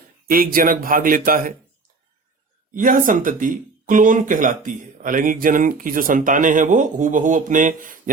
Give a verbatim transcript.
एक जनक भाग लेता है, यह संतति क्लोन कहलाती है। अलैंगिक जनन की जो संतानें हैं वो हूबहू अपने